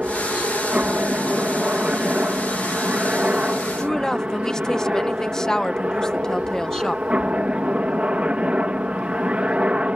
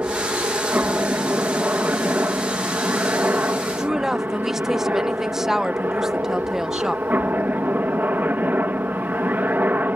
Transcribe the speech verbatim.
True enough, the least taste of anything sour produced the telltale shock.